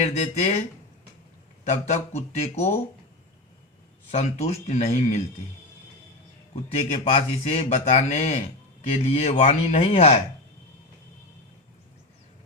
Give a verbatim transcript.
देते तब तक कुत्ते को संतुष्टि नहीं मिलती। कुत्ते के पास इसे बताने के लिए वाणी नहीं है।